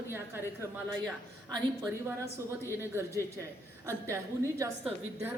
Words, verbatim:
या कार्यक्रमाला या आणि परिवारासोबत येणे गरजेचे आहे आणि त्याहूनही जास्त विद्यार्थी